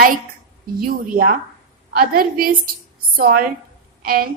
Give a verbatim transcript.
like urea, other waste, salt, and